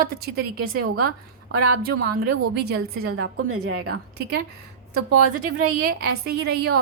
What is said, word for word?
बहुत अच्छी तरीके से होगा और आप जो मांग रहे हो वो भी जल्द से जल्द आपको मिल जाएगा। ठीक है, तो पॉजिटिव रहिए, ऐसे ही रहिए।